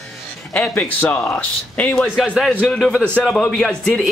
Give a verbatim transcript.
Epic sauce. Anyways, guys, that is going to do it for the setup. I hope you guys did